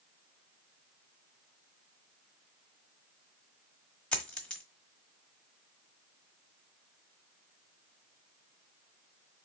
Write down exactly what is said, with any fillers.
(no speech)